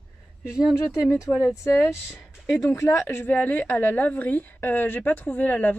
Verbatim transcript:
Je viens de jeter mes toilettes sèches. Et donc là, je vais aller à la laverie. Euh, j'ai pas trouvé la laverie